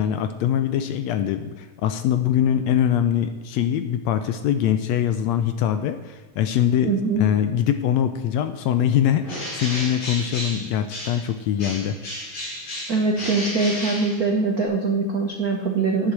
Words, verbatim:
Yani, aklıma bir de şey geldi. Aslında bugünün en önemli şeyi, bir parçası da gençliğe yazılan hitabe. Ya, şimdi, Hı hı. eee, gidip onu okuyacağım. Sonra yine seninle konuşalım. Gerçekten çok iyi geldi. Evet, gençliğe hitap üzerine de uzun bir konuşma yapabilirim.